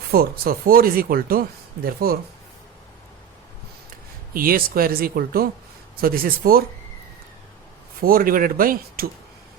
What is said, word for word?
four. So four is equal to, therefore a square is equal to, so this is four, four divided by two.